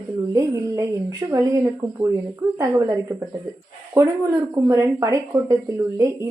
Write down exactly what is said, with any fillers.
உள்ளே இல்லை என்று வலியனுக்கும் பூழியனுக்கும் தகவல் அறிக்கப்பட்டது. கொடுங்கோளூர் குமரன் படைக்கோட்டத்தில் உள்ளே